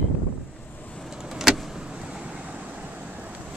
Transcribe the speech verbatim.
(no speech)